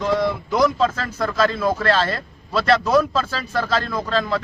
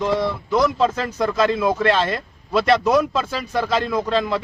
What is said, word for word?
दोन पर्सेंट सरकारी नोकऱ्या आहे व त्या दोन पर्सेंट सरकारी नोकऱ्यांमध्ये